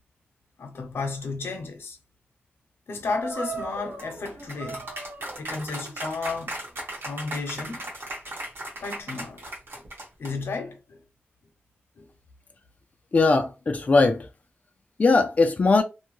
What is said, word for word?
of the positive changes. They start as a small effort today, becomes a strong foundation by tomorrow. Is it right? Yeah, it's right. Yeah, a small